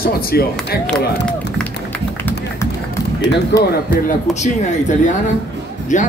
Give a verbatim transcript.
Sozio, eccola. Ed ancora per la cucina italiana